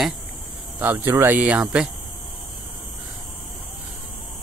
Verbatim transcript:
तो आप जरूर आइए यहाँ पे।